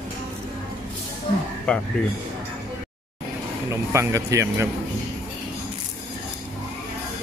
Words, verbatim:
ปากดีขนมปังกระเทียมครับ